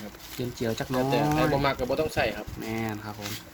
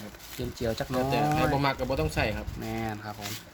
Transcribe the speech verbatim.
เจียวจักน้อยใครบ่มักก็บ่ต้องใส่ครับแม่นครับผม